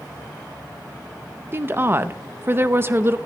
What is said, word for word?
It seemed odd, for there was her little